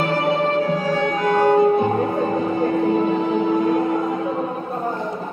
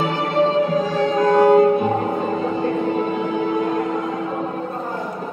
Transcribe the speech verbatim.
(no speech)